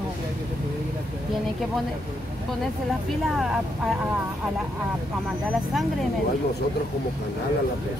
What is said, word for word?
Tienen que poner, ponerse las pilas a, a, a, a, a, a mandar la sangre. Igual nosotros como canal a la persona.